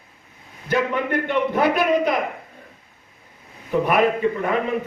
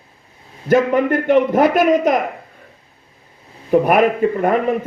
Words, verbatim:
जब मंदिर का उद्घाटन होता है तो भारत के प्रधानमंत्री